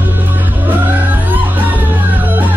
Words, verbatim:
(no speech)